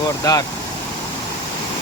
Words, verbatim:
જોરદાર